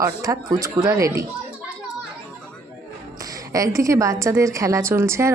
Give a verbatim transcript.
অর্থাৎ পুচকুরা রেডি। একদিকে বাচ্চাদের খেলা চলছে আর